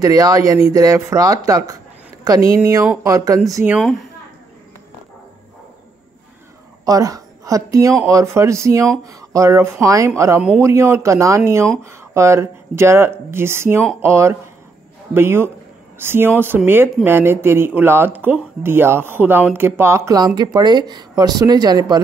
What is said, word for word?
दरिया यानी दरिया फ़रात तक कनीनियों और कंजियों और हत्तियों और फ़र्जियों और रफ़ाइम और अमूरियों और कनानियों और जराजिसियों और बयूसियों समेत मैंने तेरी औलाद को दिया। खुदा उनके पाक कलाम के पढ़े और सुने जाने पर